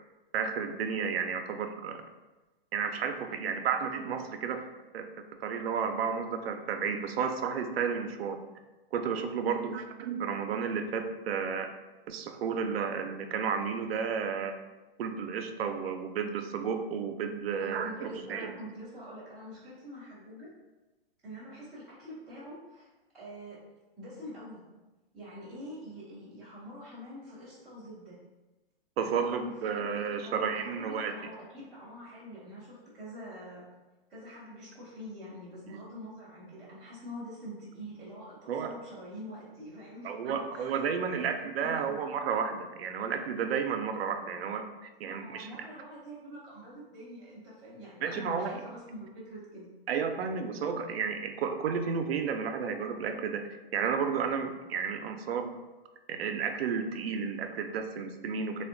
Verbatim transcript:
في اخر الدنيا يعني يعتبر، يعني انا مش عارف هو يعني بعد مدينه نصر كده في في الطريق اللي هو أربعة ونص ده ف- فبعيد، بس هو الصراحه يستاهل المشوار. كنت بشوف له برضو في في رمضان اللي فات آه، السحور اللي اللي كانوا عاملينه ده، آه، فول بالقشطه و- وبيض بالسجق وبيض آه، ايوه معرفش جدا، ايه. كنت لسه هقول لك انا مشكلتي مع حجوجة ان انا بحس الاكل بتاعه آه دسم قوي. يعني ايه ي- ي- يحمروا حمام في قشطه وزبده؟ تصلب طعم في آه، اكل، اه شرايين اعتقد هو رواتي. هو اكيد طعمها حلو، لان انا شفت كذا كذا حد بيشكر فيه يعني. بس بغض النظر عن كده انا حاسه ان هو دسم تقيل، اللي هو انت هو تصلب شرايين وقتي، فاهم؟ هو هو دايما الاكل ده هو مره واحده، يعني هو الاكل ده دايما مره واحده، يعني هو يعني ما هو مش مره الواحده دي هيجيب لك امراض الدنيا، انت فاهم يعني. ماشي. ما انا هو خايفه بس من فكره كده. ايوه فاهمك، بس هو ك- يعني ك- كل فين وفين لما الواحد هيجرب الاكل ده. يعني انا برضو انا م- يعني من انصار الاكل التقيل، الاكل الدسم السمين وكده.